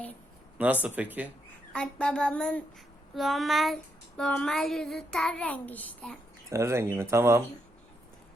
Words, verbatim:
Nasıl peki? Akbabamın normal normal yüzü ten rengi işte. Ten rengi mi? Tamam.